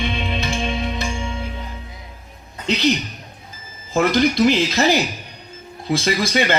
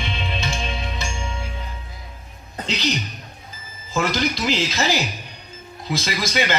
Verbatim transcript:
এ কি হরতলি, তুমি এখানে? খুঁজতে খুঁজতে